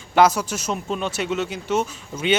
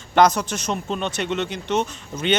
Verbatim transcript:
plus হচ্ছে সম্পূর্ণ হচ্ছে এগুলো কিন্তু রিয়েল